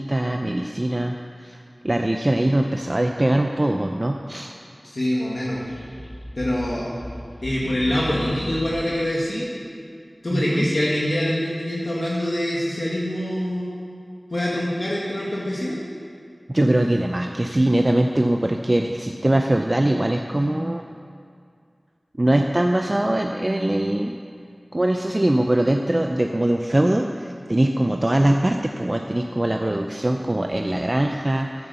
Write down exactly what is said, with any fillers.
medicina, la religión ahí nos empezó a despegar un poco, ¿no? Sí, más o menos. Pero eh, por el lado político, igual ahora que lo decís, ¿tú crees que Ujú. si alguien llega en el mil quinientos hablando de socialismo pueda truncar entre los campesinos? Yo creo que además que sí, netamente como porque el sistema feudal igual es como no es tan basado en, en el, como en el socialismo, pero dentro de como de un feudo tenéis como todas las partes, pues bueno, tenéis como la producción como en la granja,